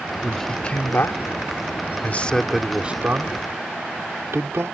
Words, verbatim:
When he came back, I said that it was done. Took the